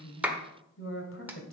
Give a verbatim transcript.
You are a perfect